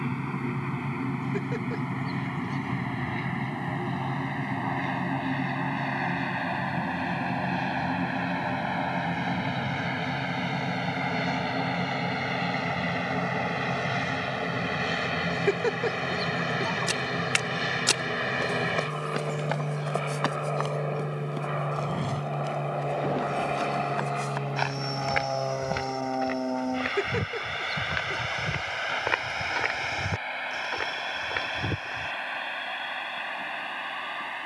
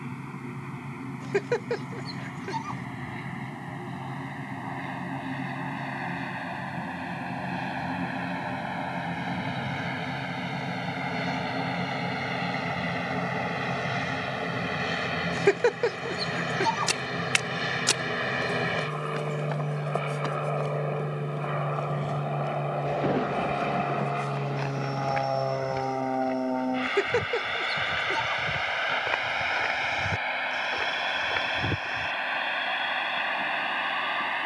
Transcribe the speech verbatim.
(no speech)